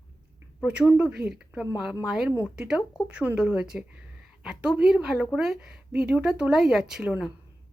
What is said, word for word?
প্রচণ্ড ভিড়, মায়ের মূর্তিটাও খুব সুন্দর হয়েছে। এত ভিড় ভালো করে ভিডিওটা তোলাই যাচ্ছিল না।